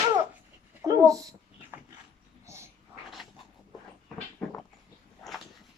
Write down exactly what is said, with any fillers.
Kus.